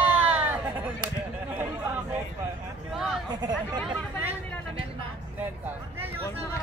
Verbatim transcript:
Ano ba nila na Melma?